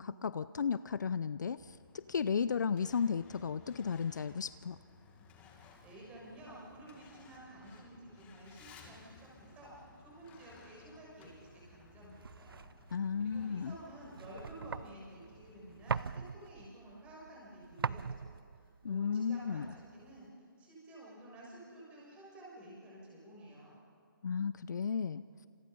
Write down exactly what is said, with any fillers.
각각 어떤 역할을 하는데 특히 레이더랑 위성 데이터가 어떻게 다른지 알고 싶어. 레이더는요, 구름빛이나 방송빛이 발신하는 쪽에서 좁은 지역의 시각에 있게 감정했어요. 아. 위성은 넓은 범위의 대기 흐름이나 태풍의 이동을 파악하는 데 유리하죠. 음. 지상과 측기는 실제 온도나 습도 등 현장 데이터를 제공해요. 아, 그래.